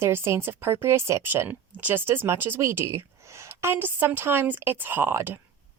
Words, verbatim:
their sense of proprioception just as much as we do, and sometimes it's hard.